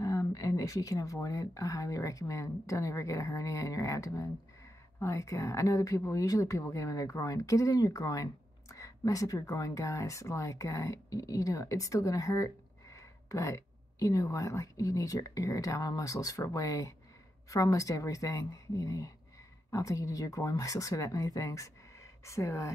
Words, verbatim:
Um, and if you can avoid it, I highly recommend, don't ever get a hernia in your abdomen. Like, uh, I know that people, usually people get them in their groin. Get it in your groin. Mess up your groin, guys. Like, uh, you know, it's still going to hurt, but you know what? Like, you need your, your abdominal muscles for way, for almost everything. You know, I don't think you need your groin muscles for that many things. So, uh,